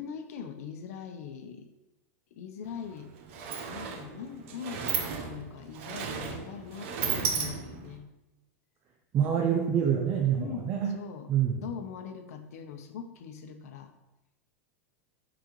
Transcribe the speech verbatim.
の意見を言いづらい言いづらい、なんか、なんなんていうのか言いづらいことがあるなって思うんだよね。周りを見るよね、日本はね。そう、うん、どう思われるかっていうのをすごく気にするから。